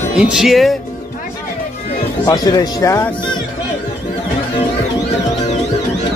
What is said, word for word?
این چیه؟ آش رشته است.